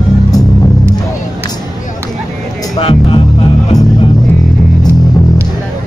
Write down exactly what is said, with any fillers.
Bye.